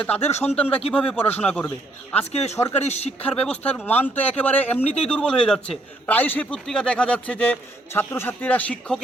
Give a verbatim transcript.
তাদের সন্তানরা কিভাবে পড়াশোনা করবে? আজকে সরকারি শিক্ষার ব্যবস্থার মান তো একেবারে এমনিতেই দুর্বল হয়ে যাচ্ছে। প্রায়শই পত্রিকা দেখা যাচ্ছে যে ছাত্রছাত্রীরা শিক্ষক